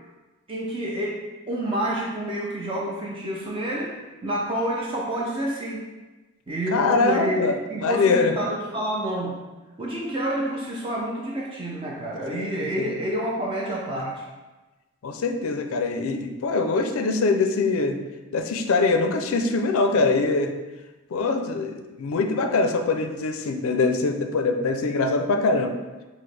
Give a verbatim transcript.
em que um mágico meio que joga um feitiço nele, na qual ele só pode dizer sim. Ele não ele Caramba, maneiro. impossibilitado de falar não. O Jim Carrey por si só é muito divertido, né, cara? Ele, Sim, ele, sim. ele é uma comédia à parte. Com certeza, cara. E, pô, eu gostei desse, desse, dessa história aí. Eu nunca assisti esse filme, não, cara. E, pô, muito bacana, só poder dizer assim. Né? Deve ser, pô, deve ser engraçado pra caramba.